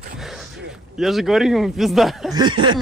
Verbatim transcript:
Я же говорю ему пизда.